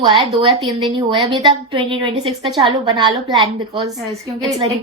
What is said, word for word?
हुआ है, दो या तीन दिन ही हुए अभी तक। ट्वेंटी ट्वेंटी सिक्स का चालू बना लो प्लान, बिकॉज